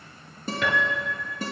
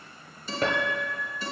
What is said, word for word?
(no speech)